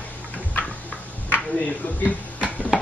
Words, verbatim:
Any cookie?